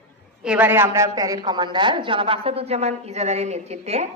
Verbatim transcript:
এবারে আমরা parade commander জনাব আসাদুজ্জামান ইজালারের নেতৃত্বে